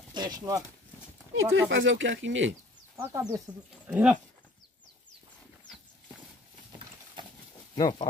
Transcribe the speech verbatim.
Peixe no... E tu vai fazer o que aqui mesmo? Olha a cabeça do... Não,